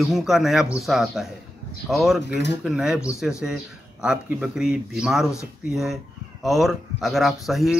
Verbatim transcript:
गेहूं का नया भूसा आता है और गेहूं के नए भूसे से आपकी बकरी बीमार हो सकती है और अगर आप सही